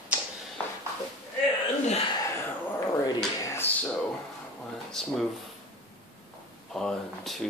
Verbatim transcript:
And alrighty, so let's move on to